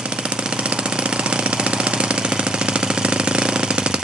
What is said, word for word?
(no speech)